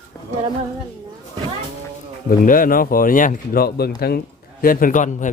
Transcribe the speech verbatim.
เบิ่งเด้อเนาะขออนุญาตเลาะเบิ่งทั้งเพื่อนเพิ่นก่อน